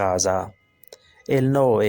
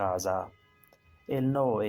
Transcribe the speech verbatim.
casa e il no